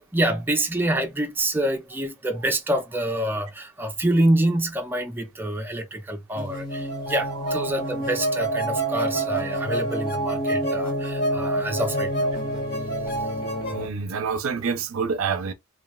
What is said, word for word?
Yeah, basically hybrids uh, give the best of the uh, fuel engines combined with uh, electrical power. Yeah, those are the best uh, kind of cars uh, available in the market uh, uh, as of right now. Mm, and also it gives good average.